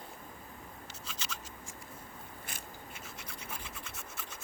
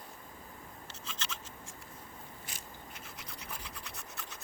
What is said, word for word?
(no speech)